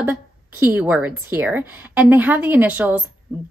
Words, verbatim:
keywords here, and they have the initials